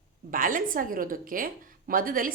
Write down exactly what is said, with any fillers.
balance ಆಗಿರೋದಕ್ಕೆ ಮಧ್ಯದಲ್ಲಿ